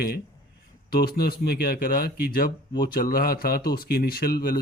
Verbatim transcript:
तो उसने उसमें क्या करा कि जब वो चल रहा था तो उसकी इनिशियल